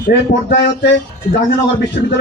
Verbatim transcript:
এই পর্যায়ে হচ্ছে জাহাঙ্গীরনগর বিশ্ববিদ্যালয়